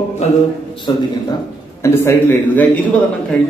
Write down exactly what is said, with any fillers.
അത് ശ്രദ്ധിക്കേണ്ട. എന്റെ സൈഡിൽ എഴുതുക. ഇരുപതെണ്ണം കഴിഞ്ഞ